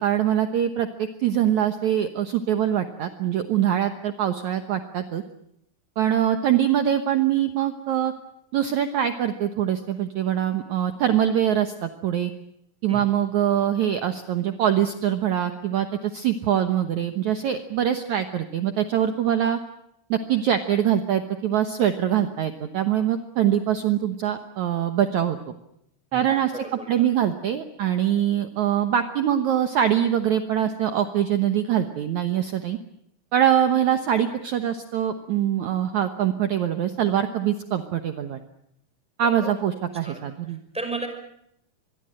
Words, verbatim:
कारण मला ते प्रत्येक सीझनला असे अ, सुटेबल वाटतात. म्हणजे उन्हाळ्यात तर पावसाळ्यात वाटतातच. पण अ, थंडीमध्ये पण मी मग अ, दुसरे ट्राय करते थोडेसे म्हणजे म्हणा अ, थर्मल वेअर असतात थोडे किंवा हं. मग अ, हे असतं म्हणजे पॉलिस्टर म्हणा किंवा त्याच्यात सिफॉन वगैरे म्हणजे असे बरेच ट्राय करते. मग त्याच्यावर तुम्हाला नक्कीच जॅकेट घालता येतं किंवा स्वेटर घालता येतं. त्यामुळे मग थंडीपासून तुमचा अ, बचाव होतो. कारण अगदी असे बरोबर. कपडे मी घालते आणि अ, बाकी मग अ, साडी वगैरे पण असं ऑकेजनली घालते, नाही असं नाही. पण अ, मला साडीपेक्षा जास्त अं, अ, हां, कम्फर्टेबल म्हणजे सलवार कमीज कम्फर्टेबल वाटतं. हा माझा पोशाख आहे छान. साधारण. तर मला